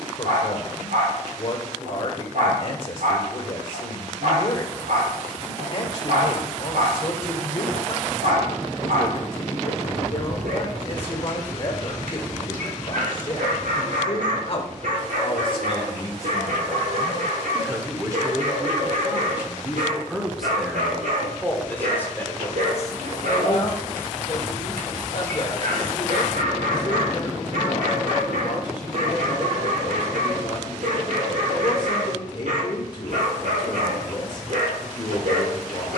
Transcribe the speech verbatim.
perform what our ancestors would have seen here. Actually, all sorts of new their own as you want to ever get out all small meats in the garden because we wish they would be beautiful herbs there. Oh, this is better. Well,